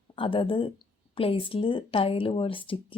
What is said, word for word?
അതത് പ്ലേസിൽ ടൈല് പോലെ സ്റ്റിക്ക്